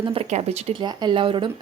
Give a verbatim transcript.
ഒന്നും പ്രഖ്യാപിച്ചിട്ടില്ല. എല്ലാവരോടും